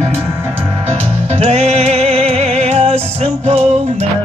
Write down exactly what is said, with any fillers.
Play a simple melody.